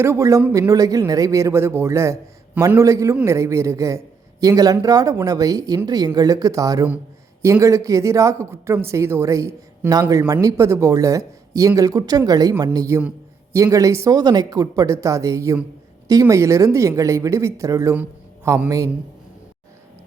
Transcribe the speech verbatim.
திருவுள்ளம் விண்ணுலகில் நிறைவேறுவது போல மண்ணுலகிலும் நிறைவேறுக. எங்கள் அன்றாட உணவை இன்று எங்களுக்கு தாரும். எங்களுக்கு எதிராக குற்றம் செய்தோரை நாங்கள் மன்னிப்பது போல எங்கள் குற்றங்களை மன்னியும். எங்களை சோதனைக்கு உட்படுத்தாதேயும், தீமையிலிருந்து எங்களை விடுவித்தருளும். ஆமேன்.